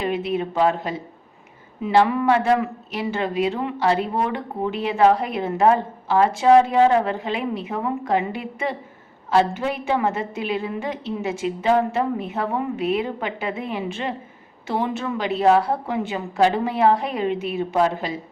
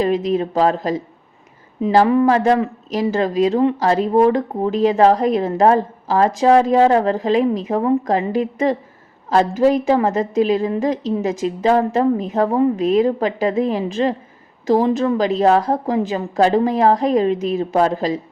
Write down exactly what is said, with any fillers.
எழுதியிருப்பார்கள். நம்மதம் என்ற வெறும் அறிவோடு கூடியதாக இருந்தால் ஆச்சாரியார் அவர்களை மிகவும் கண்டித்து அத்வைத்த மதத்திலிருந்து இந்த சித்தாந்தம் மிகவும் வேறுபட்டது என்று தோன்றும்படியாக கொஞ்சம் கடுமையாக எழுதியிருப்பார்கள்.